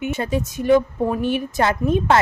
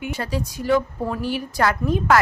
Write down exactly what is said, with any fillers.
recipe, সাথে ছিল পনির চাটনি,